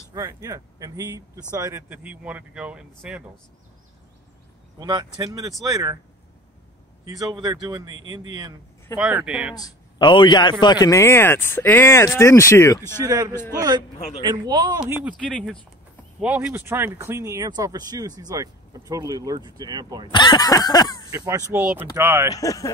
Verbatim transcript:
Right, yeah. And he decided that he wanted to go into sandals. Well, not ten minutes later, he's over there doing the Indian fire dance. Oh, we got fucking ants. Ants, yeah, didn't you? Get the shit out of his foot. And while he was getting his, while he was trying to clean the ants off his shoes, he's like, I'm totally allergic to ant bites. If I swell up and die,